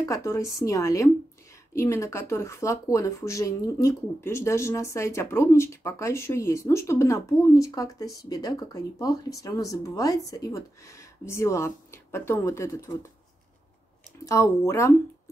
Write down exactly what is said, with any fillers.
которые сняли, именно которых флаконов уже не, не купишь даже на сайте, а пробнички пока еще есть. Ну, чтобы напомнить как-то себе, да, как они пахли, все равно забывается. И вот взяла. Потом вот этот вот Аура.